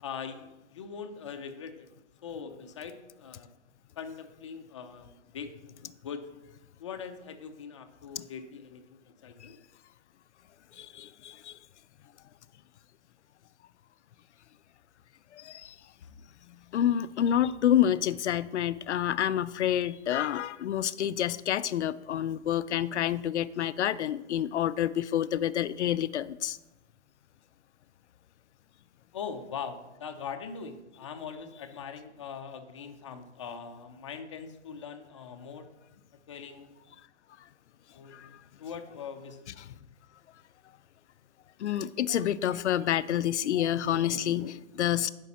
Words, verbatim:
uh, you won't uh, regret it. So, beside uh, contemplating uh, baked goods, what else have you been up to lately? Anything exciting? Mm, not too much excitement, uh, I'm afraid. Uh, mostly just catching up on work and trying to get my garden in order before the weather really turns. Oh wow, the garden doing. I'm always admiring uh, green thumbs. Uh, mine tends to learn uh, more uh, dwelling uh, toward uh, whisk. Mm, it's a bit of a battle this year, honestly. The